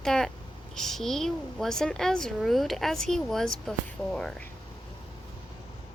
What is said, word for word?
that he wasn't as rude as he was before.